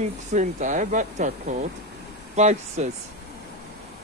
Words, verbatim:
ffrindiau, right, called Vices.